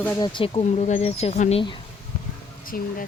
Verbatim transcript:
গাছ আছে, কুমড়ো গাছ আছে, ওখানে সিম গাছ।